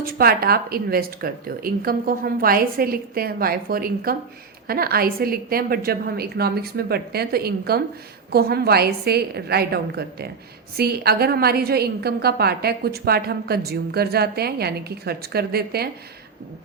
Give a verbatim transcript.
कुछ पार्ट आप इन्वेस्ट करते हो। इनकम को हम वाई से लिखते हैं, वाई फॉर इनकम, है ना, आई से लिखते हैं, बट जब हम इकोनॉमिक्स में पढ़ते हैं तो इनकम को हम वाई से राइट डाउन करते हैं। सी, अगर हमारी जो इनकम का पार्ट है कुछ पार्ट हम कंज्यूम कर जाते हैं यानी कि खर्च कर देते हैं,